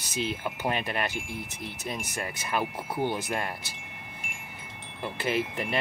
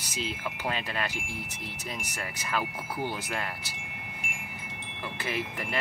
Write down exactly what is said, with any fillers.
See a plant that actually eats eats insects. How cool is that? Okay, the next